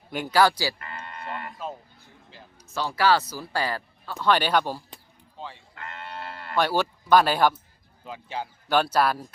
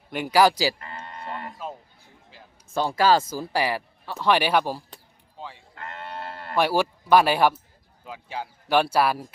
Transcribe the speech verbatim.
หนึ่งเก้าเจ็ดสองเก้าศูนย์แปดห้อยได้ครับผมห้อยห้อยอุดบ้านไหนครับดอนจันดอนจัน